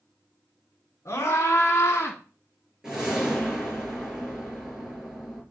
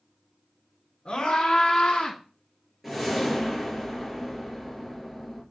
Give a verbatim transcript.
Ah!